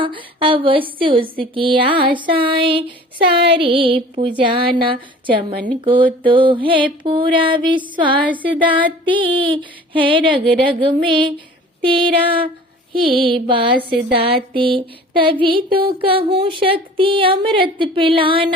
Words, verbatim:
अवश्य उसकी आशाएं सारी पुजाना। चमन को तो है पूरा विश्वास दाती, है रग रग में तेरा ही बास दाती। तभी तो कहूँ शक्ति अमृत पिलाना।